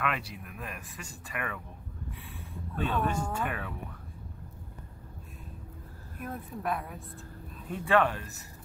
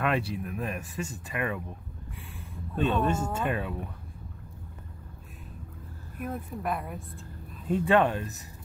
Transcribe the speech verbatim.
hygiene than this. This is terrible. Leo, this is terrible. He looks embarrassed. He does.